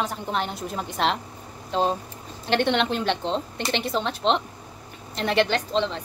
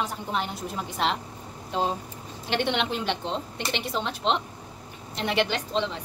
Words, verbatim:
sa akin kumain ng sushi mag-isa. So, hanggang dito na lang po yung vlog ko. Thank you, thank you so much po. And uh, God bless to all of us.